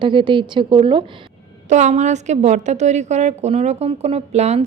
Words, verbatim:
ভর্তা খেতে ইচ্ছে করলো। তো আমার আজকে ভর্তা তৈরি করার কোনো রকম কোনো প্ল্যান